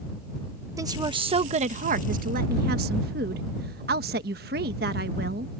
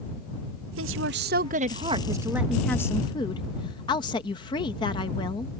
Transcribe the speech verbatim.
Since you are so good at heart as to let me have some food, I'll set you free, that I will.